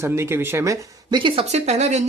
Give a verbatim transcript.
के विषय में। देखिए सबसे पहला व्यंजन